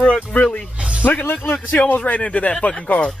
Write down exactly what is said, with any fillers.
Brooke, really? Look at look look. She almost ran into that fucking car.